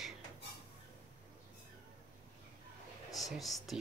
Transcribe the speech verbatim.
sixty